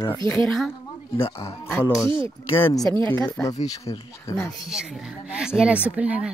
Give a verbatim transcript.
وفي غيرها؟ لا خلاص أكيد. كان سميرة كفة ما فيش غير ما فيش غيرها. يلا سوبلنا